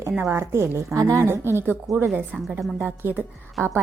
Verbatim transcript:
എന്ന വാർത്തയല്ലേ. അതാണ് എനിക്ക് കൂടുതൽ സങ്കടമുണ്ടാക്കിയത്. ആ